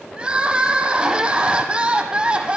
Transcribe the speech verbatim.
(no speech)